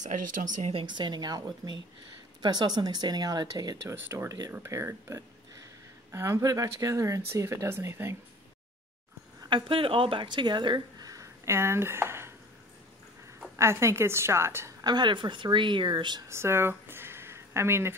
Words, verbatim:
I just don't see anything standing out with me. If I saw something standing out, I'd take it to a store to get repaired, but I'm gonna put it back together and see if it does anything. I've put it all back together, and I think it's shot. I've had it for three years, so I mean, if